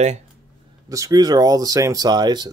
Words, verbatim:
Okay. The screws are all the same size.